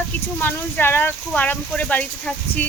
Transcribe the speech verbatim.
কিছু মানুষ যারা খুব আরাম করে বাড়িতে থাকছি,